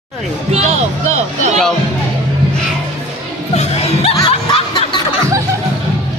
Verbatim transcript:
Go, go, go. Go.